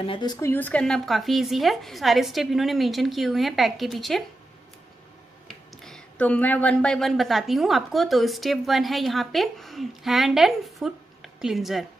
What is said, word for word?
तो इसको यूज करना काफी इजी है। सारे स्टेप इन्होंने मेंशन किए हुए हैं पैक के पीछे, तो मैं वन बाय वन बताती हूँ आपको। तो स्टेप वन है यहाँ पे हैंड एंड फुट क्लींजर।